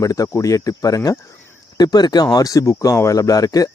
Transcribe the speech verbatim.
பயன்படுத்தக்கூடிய டிப்பருங்க. டிப்பருக்கு ஆர்சி புக்கும் அவைலபிளாக இருக்குது.